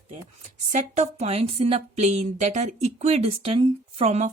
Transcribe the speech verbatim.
set of points in a plane that are equidistant from a